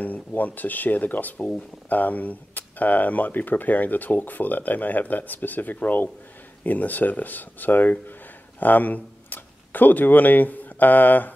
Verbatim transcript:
and want to share the gospel um, uh, might be preparing the talk for that. They may have that specific role in the service. So, um, cool. Do you want to... Uh,